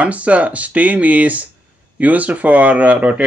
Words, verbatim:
Once uh, steam is used for uh, rotating